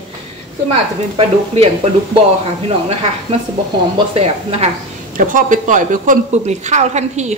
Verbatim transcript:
ส่วนมากจะเป็นปลาดุกเลี้ยงปลาดุกบอค่ะพี่น้องนะคะมันสบหอมบอแสบนะคะแต่พอไปต่อยไปข้นปุ๊บนี่ข้าวทันที